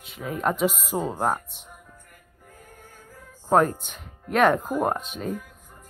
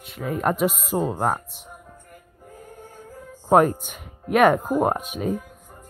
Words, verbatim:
Actually, I just saw that. Quite, yeah, cool actually.